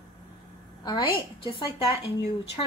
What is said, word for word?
All right, just like that, and you turn